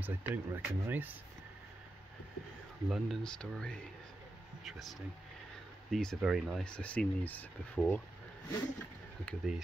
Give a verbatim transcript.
I don't recognise. London Story, interesting. These are very nice, I've seen these before. Look at these.